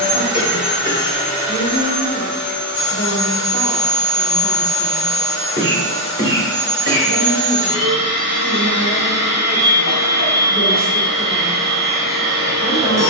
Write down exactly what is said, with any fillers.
Remember, don't stop when transform. Remember, tomorrow will still come. I know